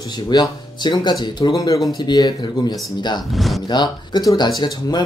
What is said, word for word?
주시고요. 지금까지 돌곰별곰티비의 별곰이었습니다. 감사합니다. 끝으로 날씨가 정말